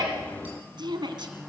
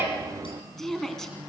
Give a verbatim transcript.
Damn it.